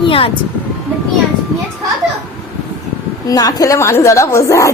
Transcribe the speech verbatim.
পেঁয়াজ পেঁয়াজ পেঁয়াজ খাওয়া তো না খেলে মানু দাদা বসে আছে।